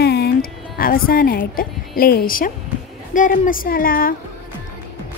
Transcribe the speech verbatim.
And അവസാനമായിട്ട് ലേശം ഗരം മസാല.